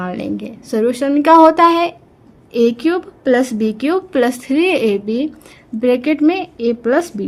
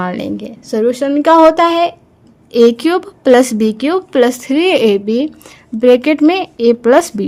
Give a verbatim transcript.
मान लेंगे। सोल्यूशन क्या होता है, ए cube plus B cube plus three A B bracket में ए प्लस बी